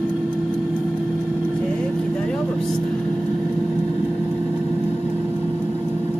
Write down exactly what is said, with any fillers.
이제 기다려 봅시다.